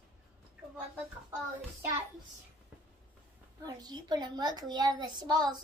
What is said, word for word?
Kapag nagkapag-size, hindi pa na mag-clear the balls.